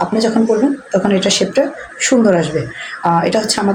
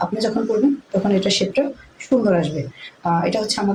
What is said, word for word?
আপনি যখন পরবেন তখন এটা শেপটা সুন্দর আসবে। এটা হচ্ছে আমাদের